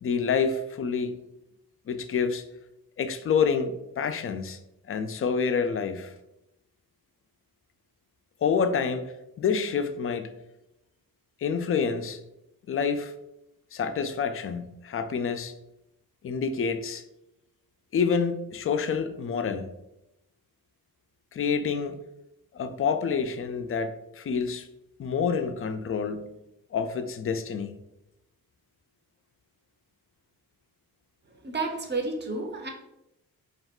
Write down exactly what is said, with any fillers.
the life fully, which gives exploring passions and sovereign life. Over time, this shift might influence life satisfaction, happiness, indicates even social moral, creating a population that feels more in control of its destiny. That's very true.